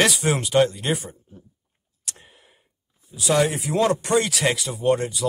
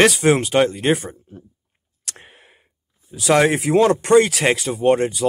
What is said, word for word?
This film's totally different. So if you want a pretext of what it's